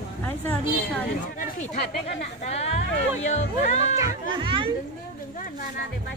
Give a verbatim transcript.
Ai giờ đi giờ đi. Khỉ thật đấy con ạ. Đấy. Nhiều quá. Đừng đừng gần mà để bà